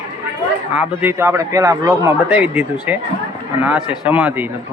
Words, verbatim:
આ બધું તો આપણે પહેલા બ્લોગમાં બતાવી દીધું છે અને આ છે સમાધિ.